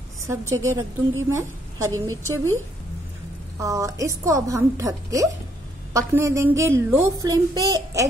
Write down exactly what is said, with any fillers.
सब जगह रख दूंगी मैं हरी मिर्चें भी। और इसको अब हम ढक के पकने देंगे लो फ्लेम पे।